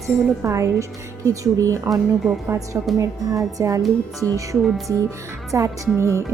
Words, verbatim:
হলো পায়েস, খিচুড়ি, অন্নভোগ, পাঁচ রকমের ভাজা, লুচি, সুজি, চাটনি,